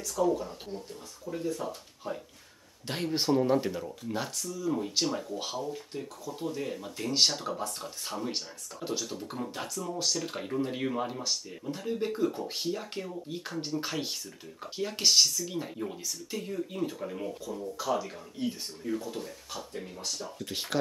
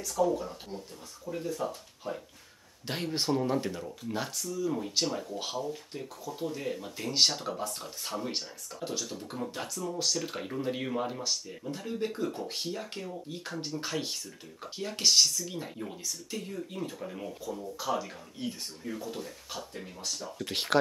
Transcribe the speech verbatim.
使おうかなと思ってます。これでさ、はい、だいぶそのなんて言うんだろう、夏もいちまいこう羽織っていくことで、まあ、電車とかバスとかって寒いじゃないですか。あとちょっと僕も脱毛してるとかいろんな理由もありまして、まあ、なるべくこう日焼けをいい感じに回避するというか、日焼けしすぎないようにするっていう意味とかでもこのカーディガンいいですよねということで買ってみました。ちょっと光